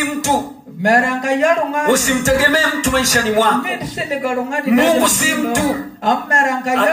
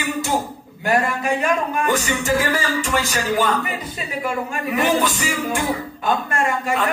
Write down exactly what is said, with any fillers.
Usimtegemee mtu maishani mwako. Mungu si mtu.